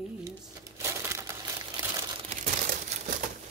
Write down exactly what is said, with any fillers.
these.